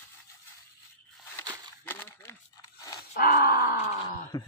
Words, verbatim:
Ah!